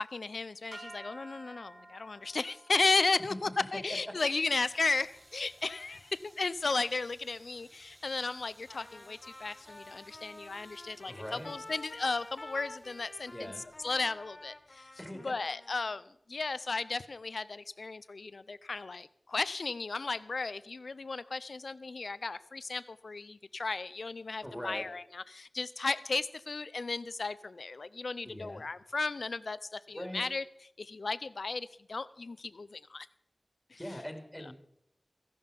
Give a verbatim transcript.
talking to him in Spanish. He's like, oh, no, no, no, no. Like, I don't understand. Like, he's like, you can ask her. And so, like, they're looking at me. And then I'm like, you're talking way too fast for me to understand you. I understood, like, a right. couple sentence, uh, a couple words within that sentence. Yeah. Slow down a little bit. But, um, yeah, so I definitely had that experience where, you know, they're kind of, like, questioning you. I'm like, bro, if you really want to question something here, I got a free sample for you. You could try it. You don't even have to right. buy it right now. Just t- taste the food and then decide from there. Like, you don't need to yeah. know where I'm from. None of that stuff even right. matters. If you like it, buy it. If you don't, you can keep moving on. Yeah, and, and